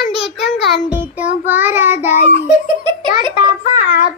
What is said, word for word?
കണ്ടിട്ടും കണ്ടിട്ടും പോരാതായി